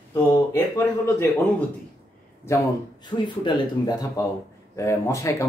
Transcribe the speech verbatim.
তো এরপরে হলো যে অনুভূতি, যেমন সুই ফুটালে তুমি ব্যথা পাও, মশায়